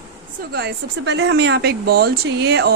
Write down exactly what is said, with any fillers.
so guys, सबसे पहले हमें यहाँ पे एक बॉल चाहिए और